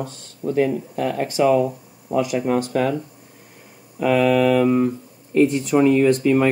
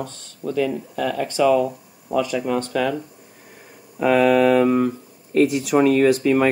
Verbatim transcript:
within uh, X L Logitech mousepad. Um, eighteen twenty U S B mic.